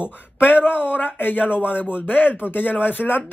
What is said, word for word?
Pero ahora ella lo va a devolver porque ella le va a decir la